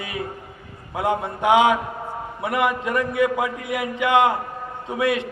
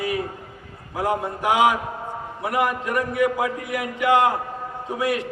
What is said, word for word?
मला म्हणतात म्हणा जरंगे पाटील यांच्या तुम्ही